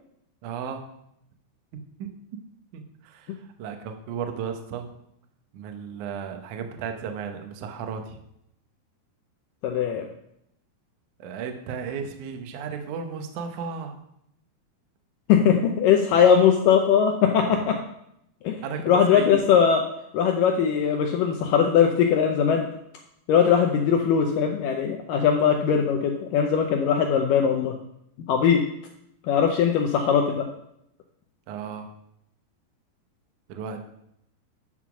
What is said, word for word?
اه. لا كان في برضه يا اسطى، من ال- الحاجات بتاعت زمان المسحراتي. سلام. انت اسمي مش عارف اقول مصطفى. اصحى يا مصطفى. انا كان الواحد دلوقتي اسمي. لسه الواحد دلوقتي بشوف المسحرات ده بيفتكر ايام زمان. دلوقتي الواحد بيديله فلوس، فاهم يعني، عشان بقى كبرنا وكده. ايام زمان كان الواحد غلبان والله، عبيط، ما يعرفش قيمه المسحرات بقى. اه. دلوقتي